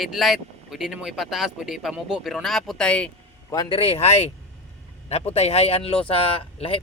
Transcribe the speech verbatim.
headlight, pwede nimo ipataas, pwede ipamubo, pero naapot tay kuan dire high. Naapot tay high and low sa lahi